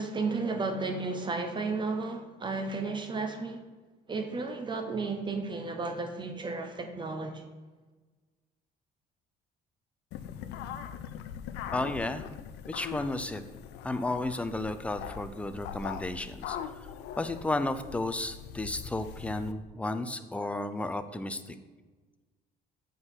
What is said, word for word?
was thinking about the new sci-fi novel I finished last week. It really got me thinking about the future of technology. Oh, yeah? Which one was it? I'm always on the lookout for good recommendations. Was it one of those dystopian ones or more optimistic?